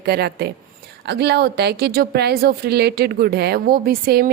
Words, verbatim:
कराते हैं। अगला होता है कि जो प्राइस ऑफ रिलेटेड गुड है वो भी सेम